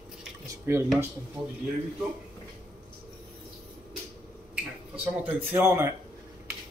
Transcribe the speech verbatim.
Adesso qui è rimasto un po' di lievito. Eh, facciamo attenzione